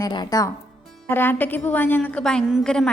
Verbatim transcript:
നേരാട്ടോ. കരാട്ടയ്ക്ക് പോകാൻ ഞങ്ങൾക്ക് ഭയങ്കര